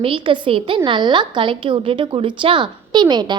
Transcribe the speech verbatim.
மில்கை சேர்த்து நல்லா கலக்கி விட்டுட்டு குடித்தா அல்டிமேட்.